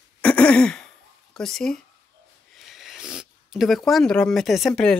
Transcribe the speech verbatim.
così, dove qua andrò a mettere sempre